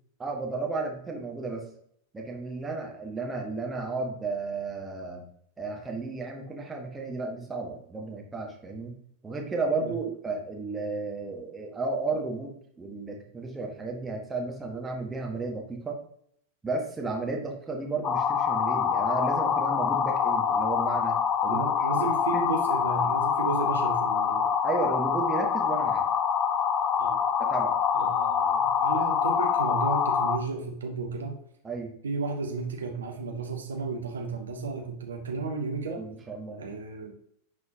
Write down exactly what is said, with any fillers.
اه بدربه على الداتا اللي موجوده بس. لكن اللي انا اللي انا اللي انا اقعد آه، آه، اخليه يعمل كل حاجه مكاني، دي لا دي صعبه برضه، ما ينفعش فاهمني. وغير كده برضه ال اه آه، الروبوت والتكنولوجيا والحاجات دي هتساعد مثلا ان انا اعمل بيها عمليه دقيقه. بس العمليه الدقيقه دي برضه مش تمشي من غيري، يعني انا لازم اكون انا موجود باك اند، اللي هو بمعنى الروبوت لا لازم في بينفذ. جزء ب... لازم في جزء بشري في الموضوع. ايوه الروبوت بينفذ وانا معاه اه. بتابعه. آه، على توبيك موضوع التكنولوجيا في الطب وكده، ايوه في واحدة زميلتي كانت معايا في المدرسة في الثانوي ودخلت هندسة، كنت بكلمها من يومين كده. ما شاء الله عليك. آه،